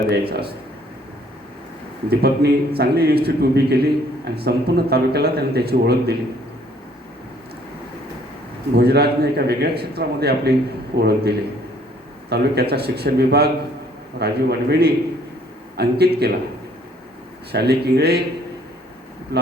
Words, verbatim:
द्यायचा असतो. दीपकनी चांगली इन्स्टिट्यूट उभी केली आणि संपूर्ण तालुक्याला त्यांनी त्याची ओळख दिली. भोजराजने एका वेगळ्या क्षेत्रामध्ये आपली ओळख दिली. तालुक्याचा शिक्षण विभाग राजीव वनवेणी अंकित केला. शालेय किंगळे